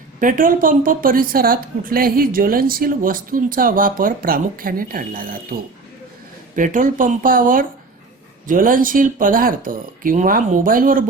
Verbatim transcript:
Petrol pump परिसरात कुठल्याही ज्वलनशील वस्तूंचा वापर प्रामुख्याने टाळला जातो. पेट्रोल पंपावर ज्वलनशील पदार्थ किंवा मोबाईलवर